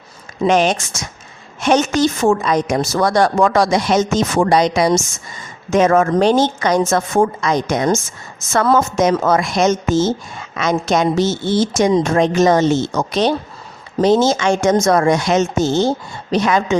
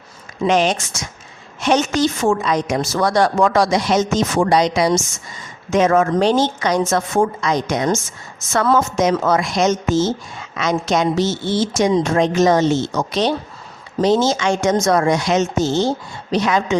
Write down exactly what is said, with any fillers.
Next, healthy food items. What are, what are the healthy food items? There are many kinds of food items. Some of them are healthy and can be eaten regularly. Okay, many items are healthy. We have to